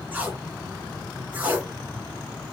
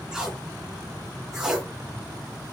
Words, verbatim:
(no speech)